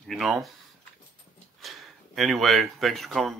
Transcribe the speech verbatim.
you know? Anyway, thanks for coming